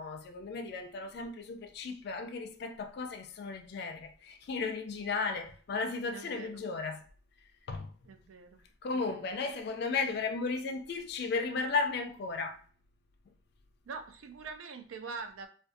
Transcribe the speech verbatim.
secondo me diventano sempre super cheap anche rispetto a cose che sono leggere in originale, ma la situazione peggiora. È vero. Comunque noi secondo me dovremmo risentirci per riparlarne ancora. No, sicuramente, guarda,